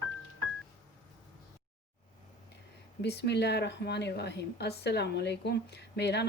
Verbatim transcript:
बिस्मिल्लाहिर्रहमानिर्रहीम। अस्सलामुअलैकुम। मेरा